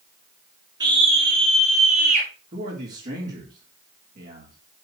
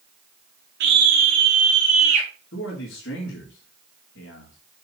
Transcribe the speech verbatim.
Who are these strangers? He asked.